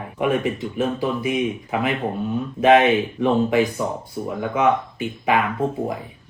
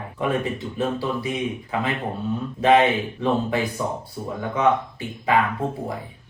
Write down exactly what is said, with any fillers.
ก็เลยเป็นจุดเริ่มต้นที่ทำให้ผมได้ลงไปสอบสวนแล้วก็ติดตามผู้ป่วย